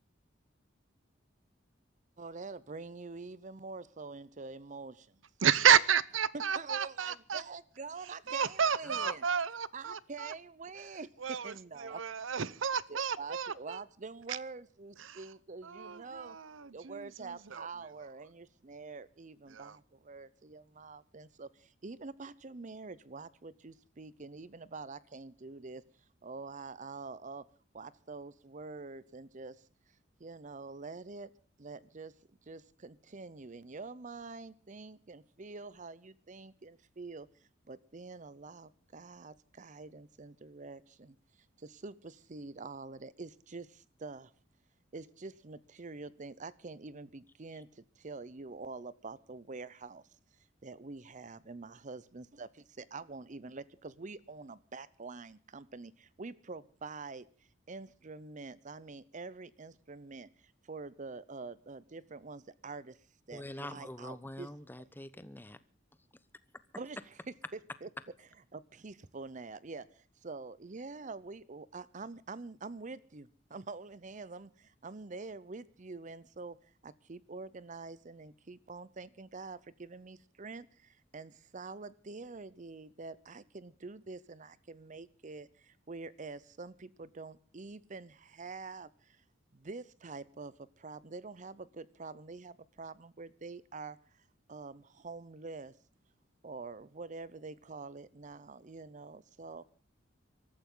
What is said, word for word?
Oh, that'll bring you even more so into emotions. Like, God, I can't win. I can't win. Well, no. watch, watch them words we speak, because oh, you know God, your Jesus words have power, and you're snared even yeah. by the words of your mouth. And so even about your marriage, watch what you speak, and even about I can't do this. Oh, I, I'll, I'll watch those words and just, you know, let it, let just, just continue in your mind, think and feel how you think and feel, but then allow God's guidance and direction to supersede all of that. It's just stuff. It's just material things. I can't even begin to tell you all about the warehouse that we have and my husband's stuff. He said, I won't even let you, because we own a backline company. We provide instruments. I mean, every instrument for the uh, uh, different ones, the artists. That when I'm overwhelmed, I take a nap. A peaceful nap, yeah. So yeah, we. I, I'm. I'm. I'm with you. I'm holding hands. I'm. I'm there with you, and so I keep organizing and keep on thanking God for giving me strength and solidarity that I can do this and I can make it. Whereas some people don't even have this type of a problem. They don't have a good problem. They have a problem where they are um, homeless, or whatever they call it now, you know. So